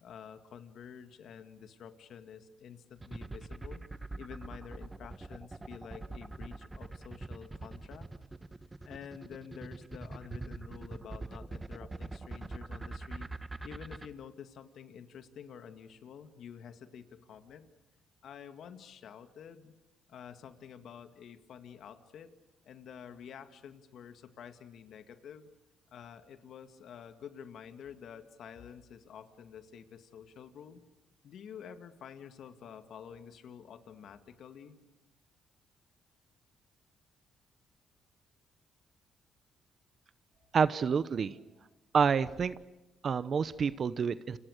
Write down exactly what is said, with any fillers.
uh, converge and disruption is instantly visible. Even minor infractions feel like a breach of social contract. And then there's the unwritten rule about not interrupting strangers on the street. Even if you notice something interesting or unusual, you hesitate to comment. I once shouted uh, something about a funny outfit, and the reactions were surprisingly negative. Uh, it was a good reminder that silence is often the safest social rule. Do you ever find yourself uh, following this rule automatically? Absolutely. I think uh, most people do it